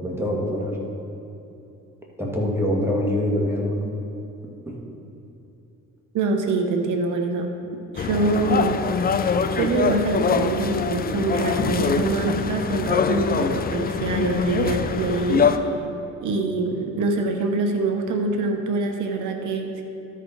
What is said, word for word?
Me tengo que poner. Tampoco quiero comprar un libro y olvidarlo. No, sí, te entiendo, Marito. Yo y no sé, por ejemplo, si me gusta mucho una autora, si es verdad que